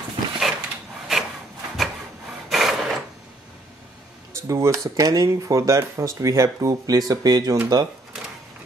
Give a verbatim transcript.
Let's do a scanning. For that, first we have to place a page on the